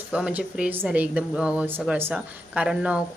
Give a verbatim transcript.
म्हणजे फ्रेश झाले एकदम सगळं असं, कारण